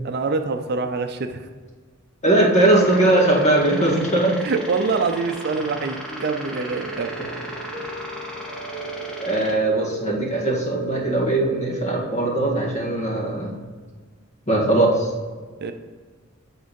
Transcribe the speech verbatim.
انا قريتها بصراحه غشتها. لا انت يا اسطى كده خباب يا اسطى. والله العظيم السؤال الوحيد. كمل يا غالي كمل. آه بص هديك اخر سؤال بقى كده وايه ونقفل على الحوار دوت عشان آه، ما خلاص.